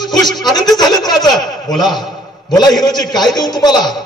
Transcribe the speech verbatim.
खुश आनंदी झालेत राजा. बोला बोला हिरोजी, काय देऊ तुम्हाला?